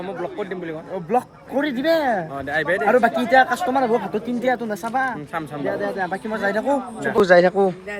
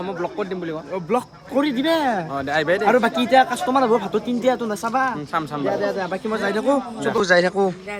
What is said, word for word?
মই ব্লক কৰি দিম বুলি কওঁ ব্লক কৰি দিবে আৰু বাকী এতিয়া কাষ্টমাৰ হ'ব ভাতৰ তিনিটা তো নাচাবা চাম চাম বাকী মই যাই থাকো যাই থাকো